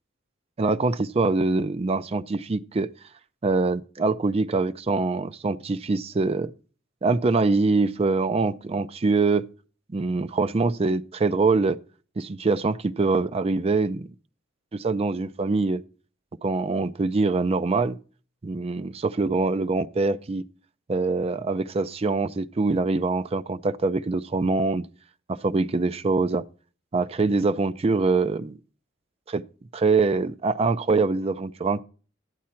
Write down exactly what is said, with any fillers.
Elle raconte l'histoire de- d'un scientifique euh, alcoolique avec son, son petit-fils euh, un peu naïf, euh, an- anxieux. Hum, franchement, c'est très drôle les situations qui peuvent arriver, tout ça dans une famille, donc on, on peut dire normale, Hum, sauf le grand, le grand-père qui, euh, avec sa science et tout, il arrive à entrer en contact avec d'autres mondes, à fabriquer des choses, à, à créer des aventures euh, très, très incroyables, des aventures